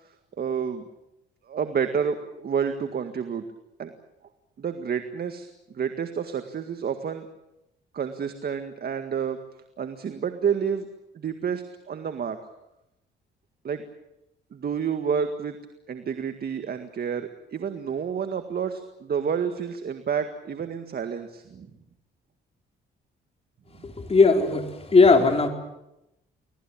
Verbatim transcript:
uh, a better world to contribute. And the greatness, greatest of success is often consistent and uh, unseen, but they leave deepest on the mark. Like, do you work with integrity and care? Even no one applauds, the world feels impact even in silence. Yeah, but- yeah, one of